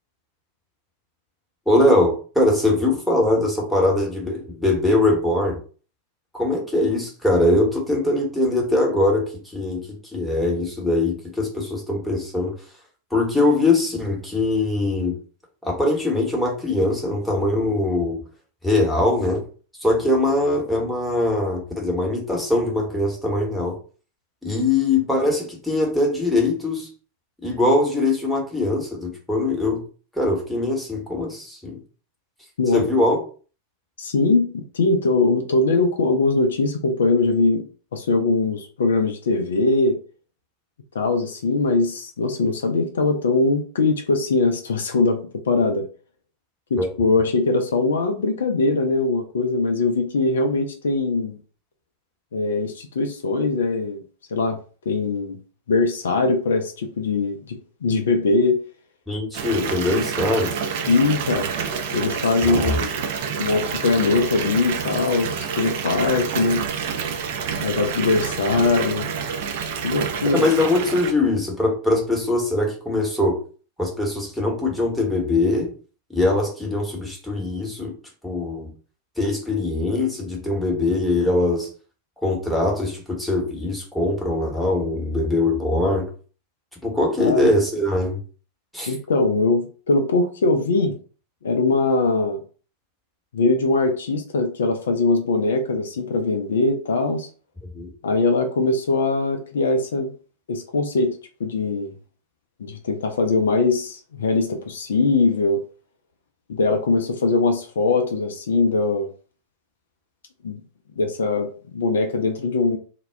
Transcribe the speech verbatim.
Ô, Léo, cara, você viu falar dessa parada de be- bebê reborn? Como é que é isso, cara? Eu tô tentando entender até agora o que, que, que, que é isso daí, o que, que as pessoas estão pensando. Porque eu vi assim que aparentemente é uma criança num tamanho real, né? Só que é uma, é uma, quer dizer, uma imitação de uma criança tamanho real. E parece que tem até direitos igual aos direitos de uma criança. Do tipo, eu, eu- cara, eu fiquei meio assim, como assim? Você Não. viu algo? Sim, sim, tô, tô lendo com algumas notícias, acompanhando, já vi, passou em alguns programas de T V e tal, assim, mas, nossa, eu não sabia que tava tão crítico assim a situação da, da parada. Que, tipo, eu achei que era só uma brincadeira, né, uma coisa, mas eu vi que realmente tem é, instituições, né, sei lá, tem berçário para esse tipo de, de, de bebê. Mentira, tem aniversário. Sim, cara, eles fazem um, um acompanhamento ali e tal, tem o parque, né? Aí vai pro berçário. É, mas da onde surgiu isso? Para as pessoas, será que começou com as pessoas que não podiam ter bebê e elas queriam substituir isso, tipo, ter experiência de ter um bebê e aí elas contratam esse tipo de serviço, compram lá um bebê reborn? Tipo, qual que é a Cara, ideia, será, hein? então, eu, pelo pouco que eu vi, era uma. Veio de um artista que ela fazia umas bonecas assim para vender e tal. Aí ela começou a criar essa, esse conceito, tipo, de, de tentar fazer o mais realista possível. Daí ela começou a fazer umas fotos assim da, dessa boneca dentro de um